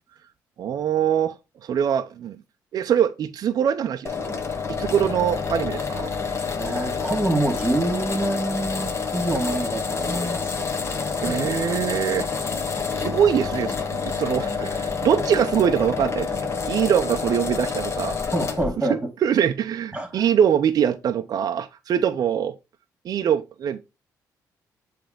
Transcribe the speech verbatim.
おお、それは、うん。え、それはいつ頃の話ですか？いつ頃のアニメですか？えー、多分もうじゅうねん以上前だと思います。へえ、すごいですね。その、どっちがすごいのか分かんないです。イーロンがそれを目指したのか、イーロンを見てやったのか、それとも、イーロン、ね、